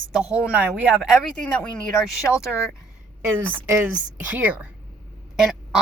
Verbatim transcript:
the whole nine. We have everything that we need. Our shelter is is here. And